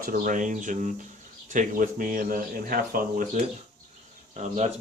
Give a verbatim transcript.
to the range and take it with me and uh, and have fun with it. Um, that's